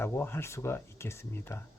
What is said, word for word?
라고 할 수가 있겠습니다.